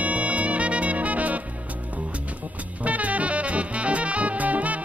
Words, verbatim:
(no speech)